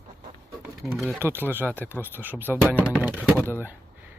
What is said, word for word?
Він буде тут лежати, просто щоб завдання на нього приходили.